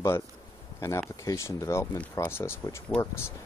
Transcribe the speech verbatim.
but an application development process which works